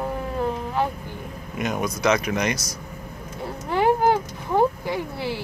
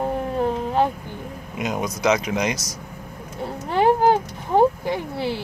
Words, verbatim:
Yeah, was the doctor nice? They were poking me.